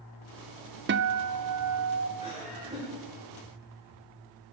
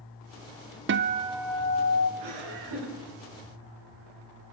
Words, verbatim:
(no speech)